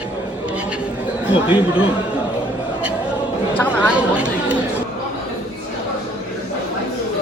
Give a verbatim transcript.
우와, 되게 부드러워. 잠깐만, 안에 먼저 이거.